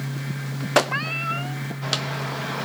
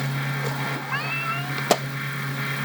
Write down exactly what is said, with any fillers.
(no speech)